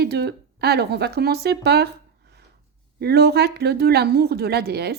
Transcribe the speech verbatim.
deux. Alors, on va commencer par l'oracle de l'amour de la déesse.